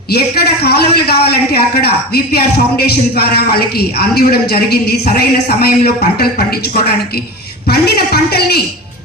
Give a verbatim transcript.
ఎక్కడ కాలువలు కావాలంటే అక్కడ విపిఆర్ ఫౌండేషన్ ద్వారా వాళ్ళకి అందివ్వడం జరిగింది. సరైన సమయంలో పంటలు పండించుకోవడానికి పండిన పంటల్ని